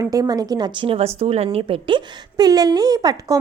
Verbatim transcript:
అంటే మనకి నచ్చిన వస్తువులన్నీ పెట్టి పిల్లల్ని పట్టుకో